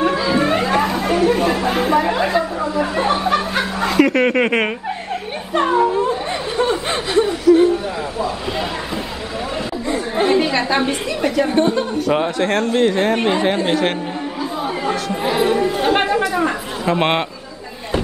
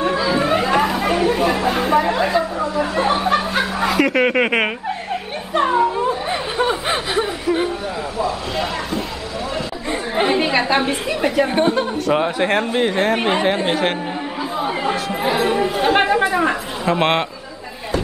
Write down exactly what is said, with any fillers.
Parang may control mo to. Hindi ka, tabis di ba dyan? So, si Henry, si Henry, si Henry, si Henry. Tama, tama, tama. Tama.